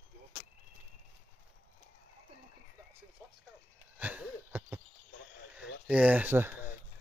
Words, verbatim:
I've been looking for that since last camp. Yeah, so